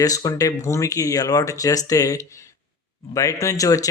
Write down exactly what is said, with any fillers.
చేసుకుంటే భూమికి అలవాటు చేస్తే బయట నుంచి వచ్చే